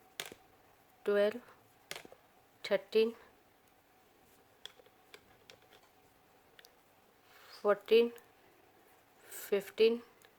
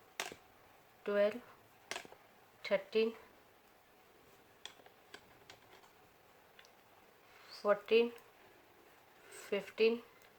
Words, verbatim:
twelve, thirteen, fourteen, fifteen,